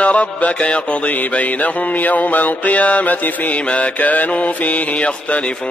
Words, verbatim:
ربك يقضي بينهم يوم القيامة فيما كانوا فيه يختلفون